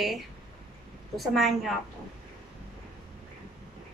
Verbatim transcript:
So, samahan niyo ako.